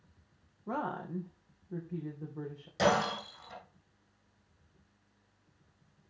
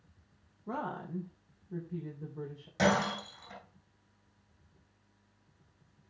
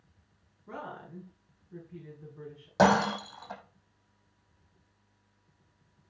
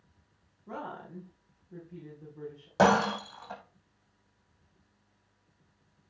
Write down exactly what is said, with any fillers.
"Run?" repeated the British officer.